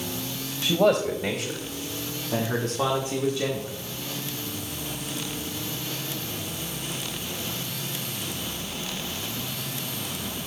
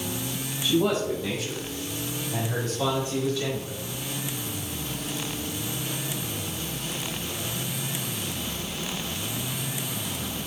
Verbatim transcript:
She was good-natured, and her despondency was genuine.